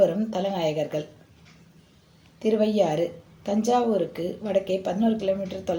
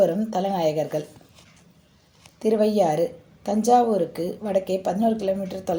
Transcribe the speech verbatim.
வரும் தலைநாயகர்கள். திருவையாறு தஞ்சாவூருக்கு வடக்கே பதினோரு கிலோமீட்டர் தொலை